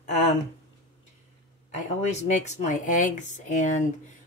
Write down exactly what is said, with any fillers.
Um, I always mix my eggs and